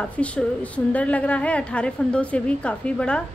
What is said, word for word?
काफ़ी सुंदर लग रहा है। अठारह फंदों से भी काफ़ी बड़ा